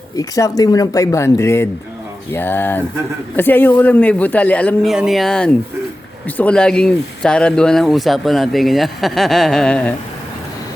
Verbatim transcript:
Eksakto mo ng five hundred. Yan. Kasi ayoko lang may butal. Eh. Alam niya ano yan. Gusto ko laging saraduhan ng usapan natin. Ganyan.